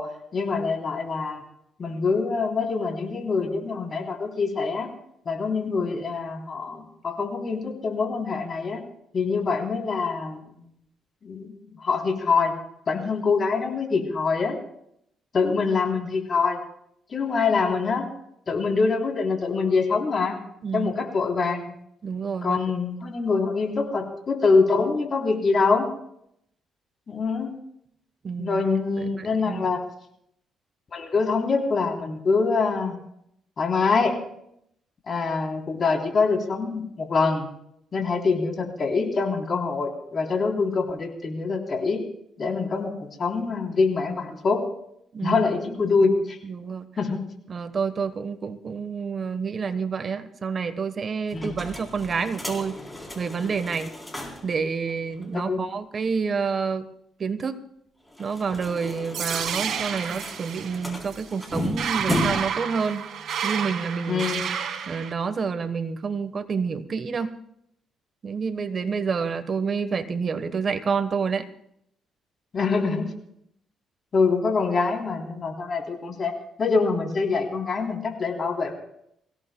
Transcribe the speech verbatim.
Nhưng mà đại loại là mình cứ, ơ nói chung là những cái người giống như hồi nãy bà có chia sẻ á, là có những người, à, họ họ không có nghiêm túc trong mối quan hệ này á, thì như vậy mới là, ừm, họ thiệt thòi, bản thân cô gái đó mới thiệt thòi á, tự mình làm mình thiệt thòi, chứ hông ai làm mình hết, tự mình đưa ra quyết định là tự mình về sống mà, trong một Ừm. cách vội vàng. Đúng rồi, và Còn có những người họ nghiêm túc và cứ từ tốn chứ có việc gì đâu. Ừm. Rồi, ừm, bởi ừm, nên vậy rằng là mình cứ thống nhất là mình cứ, a, thoải mái, à, cuộc đời chỉ có được sống một lần, nên hãy tìm hiểu thật kỹ, cho mình cơ hội và cho đối phương cơ hội để tìm hiểu thật kỹ, để mình có một cuộc sống, a, viên mãn và hạnh phúc. Đó là Ừm, ý kiến của tui. đúng rồi. Ờ, tôi tôi cũng cũng cũng, ơ, nghĩ là như vậy á. Sau này tôi sẽ tư vấn cho con gái của tôi về vấn đề này để nó Ừ. có cái, ơ, kiến thức nó vào đời và nó sau này nó chuẩn bị cho cái cuộc sống về sau nó tốt hơn. Như mình là mình, Ừm. ờ, đó giờ là mình không có tìm hiểu kỹ đâu. Đến khi bây đến bây giờ là tôi mới phải tìm hiểu để tôi dạy con tôi đấy. Tui cũng có con gái mà, nên là sau này tui cũng sẽ nói chung là mình sẽ dạy con gái mình cách để bảo vệ